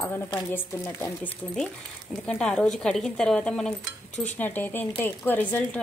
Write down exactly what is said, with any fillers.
బాగానే పనిచేస్తున్నట్టు అనిపిస్తుంది. ఎందుకంటే ఆ రోజు కడిగిన తర్వాత మనం చూసినట్టయితే ఎంత ఎక్కువ రిజల్ట్